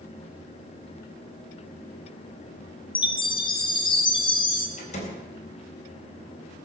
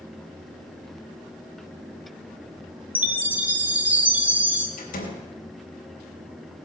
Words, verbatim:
(no speech)